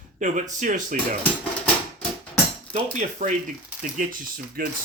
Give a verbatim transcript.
No, but seriously though, don't be afraid to, to get you some good